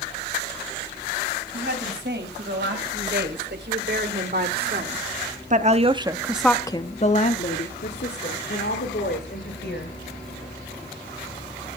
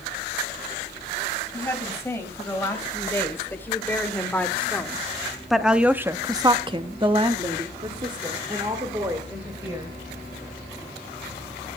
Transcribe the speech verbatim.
He had been saying for the last three days that he would bury him by the stone. But Alyosha, Kosatkin, the landlady, her sister, and all the boys interfered.